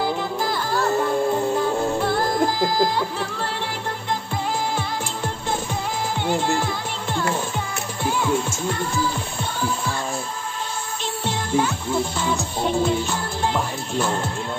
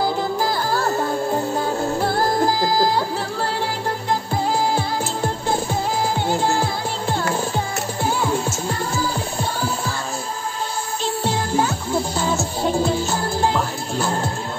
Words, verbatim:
Oh, baby, you know, the creativity behind the group is always mind-blowing, you know.